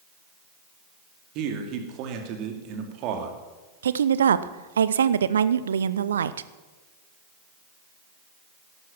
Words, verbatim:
Here he planted it in a pot. Taking it up, I examined it minutely in the light.